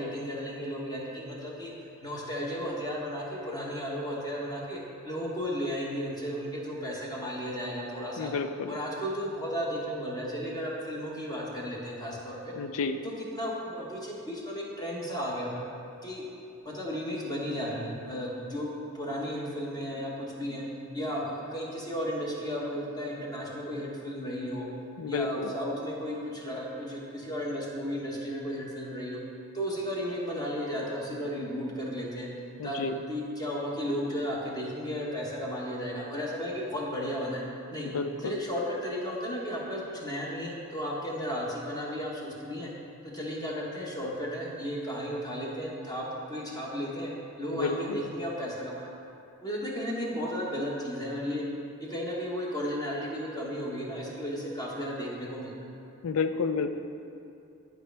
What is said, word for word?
Editing करने के लोग, यानी कि मतलब कि नॉस्टैल्जिया को हथियार बना के, पुरानी यादों को हथियार बना के लोगों को ले आएंगे, उनसे उनके थ्रू पैसा कमा लिया जाएगा थोड़ा सा। बिल्कुल। और आजकल तो बहुत ज़्यादा देखने को मिल रहा है। चलिए अगर आप फिल्मों की बात कर लेते हैं खास तौर पे, जी। तो कितना पीछे बीच में एक ट्रेंड सा आ गया था कि मतलब रीमेक्स बनी जा रही है, जो पुरानी हिट फिल्में हैं या कुछ भी हैं, या कहीं किसी और इंडस्ट्री, आपको लगता है इंटरनेशनल कोई हिट फिल्म रही हो, या साउथ में कोई कुछ कुछ किसी और इंडस्ट्री मूवी इंडस्ट्री में कोई हिट फिल्म रही हो, तो उसी का रीमेक बना लिया जाता है, उसी का रिबूट कर लेते हैं, ताकि क्या होगा कि लोग जो है आके देखेंगे, पैसा कमा लिया जाएगा। और ऐसा नहीं कि बहुत बढ़िया बना है, नहीं, सिर्फ शॉर्टकट तरीका होता है ना कि आपका कुछ नया नहीं, तो आपके अंदर आलसी बना भी, आप सुस्त भी हैं, तो चलिए क्या करते हैं, शॉर्टकट है, ये कहानी उठा लेते हैं, छाप कोई छाप लेते हैं, लोग आएंगे देखेंगे, आप पैसा कमा। मुझे लगता है कहीं ना कहीं बहुत ज़्यादा गलत चीज़ है, और ये ये कहीं ना कहीं वो एक ओरिजिनलिटी की जो कमी होगी ना, इसकी वजह से काफ़ी ज़्यादा देखने को मिली। बिल्कुल बिल्कुल।